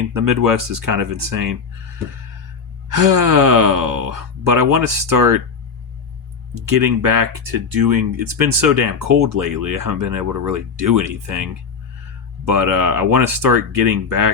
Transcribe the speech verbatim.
The Midwest is kind of insane. Oh, but I want to start getting back to doing... It's been so damn cold lately. I haven't been able to really do anything. But uh, I want to start getting back